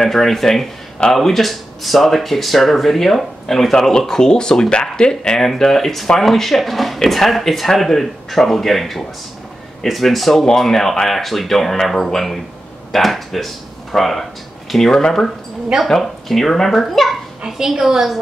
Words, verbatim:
or anything. Uh, we just saw the Kickstarter video and we thought it looked cool, so we backed it, and uh, it's finally shipped. It's had it's had a bit of trouble getting to us. It's been so long now, I actually don't remember when we backed this product. Can you remember? Nope. Nope. Can you remember? Nope. I think it was